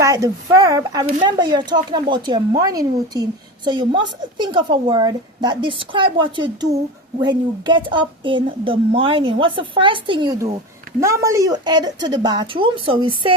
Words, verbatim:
By the verb, I remember you're talking about your morning routine, so you must think of a word that describes what you do when you get up in the morning. What's the first thing you do? Normally you head to the bathroom, so we say